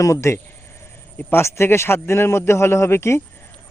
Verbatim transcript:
মধ্যে এই পাঁচ থেকে সাত দিনের মধ্যে হলে হবে কি